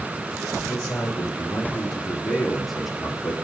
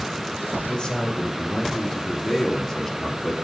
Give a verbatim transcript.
Often cited, he might be the purveyor in such conflict,